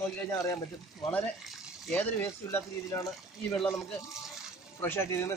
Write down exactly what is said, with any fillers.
നോക്കിക്കഴിഞ്ഞാൽ അറിയാൻ പറ്റും. വളരെ ഏതൊരു വേസ്റ്റും ഇല്ലാത്ത രീതിയിലാണ് ഈ വെള്ളം നമുക്ക് ഫ്രഷ് ആക്കി തരുന്നത്.